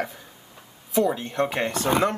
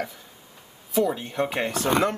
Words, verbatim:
forty. Okay, so number